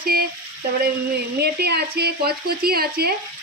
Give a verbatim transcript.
আছে, তারপরে মেটে আছে, কচকচি আছে।